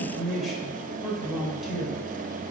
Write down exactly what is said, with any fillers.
information or to volunteer.